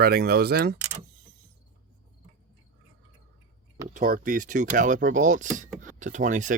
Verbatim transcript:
threading those in. We'll torque these two caliper bolts to twenty-six